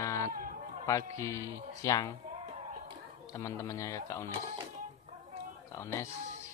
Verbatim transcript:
Selamat pagi siang teman-temannya Kak Unes. Kak Unes